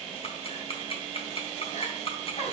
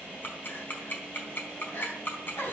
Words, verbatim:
(no speech)